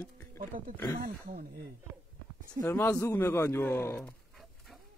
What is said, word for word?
어떻게 그만 콘이. 얼마 죽으면 가죠.